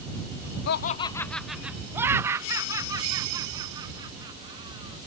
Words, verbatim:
(no speech)